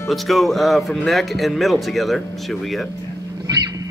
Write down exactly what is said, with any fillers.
Let's go uh, from neck and middle together. See what we get.